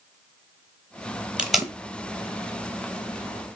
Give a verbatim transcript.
(no speech)